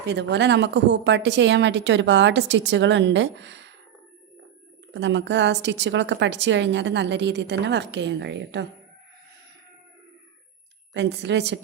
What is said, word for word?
അപ്പോൾ ഇതുപോലെ നമുക്ക് ഹൂപ്പായിട്ട് ചെയ്യാൻ വേണ്ടിയിട്ട് ഒരുപാട് സ്റ്റിച്ചുകളുണ്ട്. അപ്പോൾ നമുക്ക് ആ സ്റ്റിച്ചുകളൊക്കെ പഠിച്ചു കഴിഞ്ഞാൽ നല്ല രീതിയിൽ തന്നെ വർക്ക് ചെയ്യാൻ കഴിയും കേട്ടോ. പെൻസിൽ വെച്ചിട്ട്